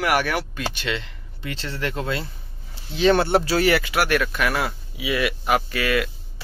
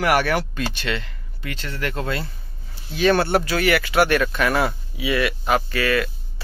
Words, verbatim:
मैं आ गया हूँ पीछे पीछे से देखो भाई, ये मतलब जो ये एक्स्ट्रा दे रखा है ना, ये आपके